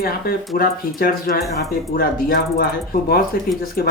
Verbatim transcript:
यहाँ पे पूरा फीचर्स जो है यहाँ पे पूरा दिया हुआ है। तो बहुत से फीचर्स के